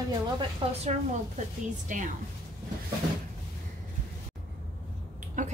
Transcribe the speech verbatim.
Maybe a little bit closer and we'll put these down.